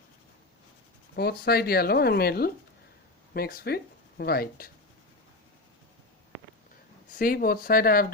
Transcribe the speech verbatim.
both side yellow and middle mixed with white. See, both side I have